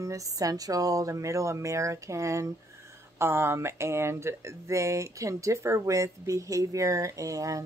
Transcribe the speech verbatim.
the Central, the Middle American, um, and they can differ with behavior and